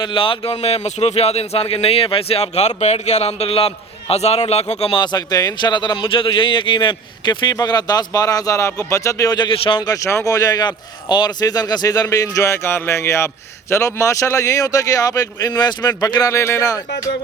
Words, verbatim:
Lockdown में मसरूफियात इंसान के नहीं है, वैसे आप घर बैठ के अल्हम्दुलिल्लाह हज़ारों लाखों कमा सकते हैं इंशाअल्लाह ताला। मुझे तो यही यकीन है कि फ़ी बकरा दस बारह हज़ार आपको बचत भी हो जाएगी, शौक़ का शौक़ हो जाएगा और सीज़न का सीज़न भी इंजॉय कर लेंगे आप। चलो माशाल्लाह यही होता है कि आप एक इन्वेस्टमेंट बकरा ले लेना।